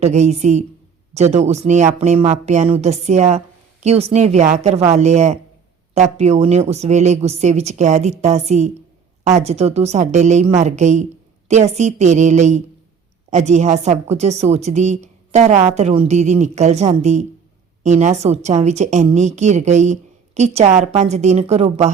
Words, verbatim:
ਗਈ ਸੀ। ਜਦੋਂ ਉਸਨੇ ਆਪਣੇ ਮਾਪਿਆਂ ਨੂੰ ਦੱਸਿਆ ਕਿ ਉਸਨੇ ਵਿਆਹ ਕਰਵਾ ਲਿਆ ਤਾਂ ਪਿਓ ਨੇ ਉਸ ਵੇਲੇ ਗੁੱਸੇ ਵਿੱਚ ਕਹਿ ਦਿੱਤਾ ਸੀ, ਅੱਜ ਤੋਂ ਤੂੰ ਸਾਡੇ ਲਈ ਮਰ ਗਈ ਤੇ ਅਸੀਂ ਤੇਰੇ ਲਈ। ਅਜਿਹਾ ਸਭ ਕੁਝ ਸੋਚਦੀ ਤਾਂ ਰਾਤ ਰੋਂਦੀ ਦੀ ਨਿਕਲ ਜਾਂਦੀ। ਇਹਨਾਂ ਸੋਚਾਂ ਵਿੱਚ ਇੰਨੀ ਘਿਰ ਗਈ ਕਿ ਚਾਰ ਪੰਜ ਦਿਨ ਘਰੋਂ ਬਾਹਰ